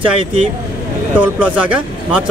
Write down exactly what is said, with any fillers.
Panchayat toll ప్లాజాగా మార్చారు.